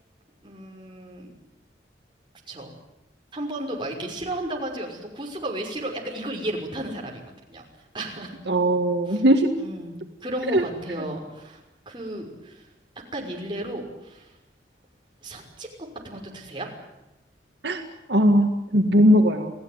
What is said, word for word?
음, 그쵸. 한 번도 막 이렇게 싫어한다고 한 적이 없어서 고수가 왜 싫어? 약간 이걸 이해를 못하는 사람이거든요. 어, 음, 그런 것 같아요. 그 약간 일례로 선짓국 같은 것도 드세요? 아, 못 먹어요.